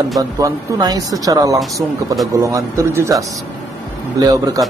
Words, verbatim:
bantuan tunai secara langsung kepada golongan terjejas. Beliau berkata,